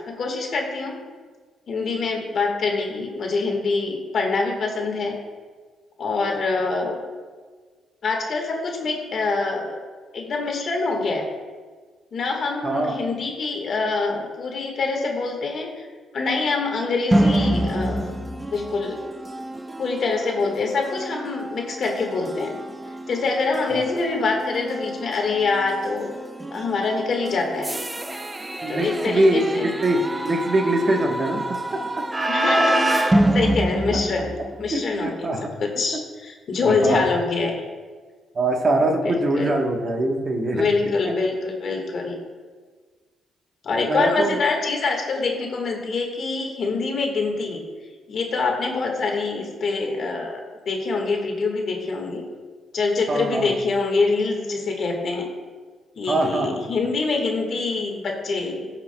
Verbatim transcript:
मैं कोशिश करती हूँ हिंदी में बात करने की, मुझे हिंदी पढ़ना भी पसंद है और अ, आजकल सब कुछ में अ, एकदम मिश्रण हो गया है। ना हम हाँ, हिंदी की अ, पूरी तरह से बोलते हैं और ना ही हम अंग्रेज़ी अ, बिल्कुल पूरी तरह से बोलते हैं, सब कुछ हम मिक्स करके बोलते हैं। जैसे अगर हम हाँ। अंग्रेज़ी में भी बात करें तो बीच में अरे यार! तो हमारा निकल ही जाता है। तो इस मिक्स भी तरीके से मिक्स भी मिक्स भी इंग्लिश का ही शब्द है ना? सही कह रहे हैं, मिश्रण मिश्रण हो गया सब कुछ, झोल-झाल हाँ, हो गया है। हाँ, सारा सब कुछ बिल्कुल, झोल-झाल हो गया है, ये सही बिल्कुल, है। बिल्कुल, बिल्कुल। और एक मैं और तो मज़ेदार चीज़ आजकल देखने को मिलती है कि हिंदी में गिनती, ये तो आपने बहुत सारी इस पे अ, देखे होंगे, वीडियो भी देखे होंगे, हाँ, चलचित्र भी हाँ। देखे होंगे, रील्स जिसे कहते हैं, हाँ, हाँ, कि हाँ। हिंदी में गिनती बच्चे